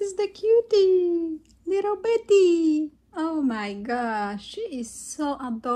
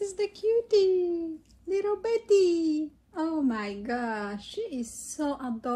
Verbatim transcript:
is the cutie, little Betty. Oh my gosh, she is so adorable.